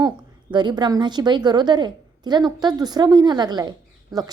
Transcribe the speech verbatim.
गरीब ब्राह्मणाची बाई गरोदर आहे, तिला नुकताच दुसरा महिना लागलाय. लक्ष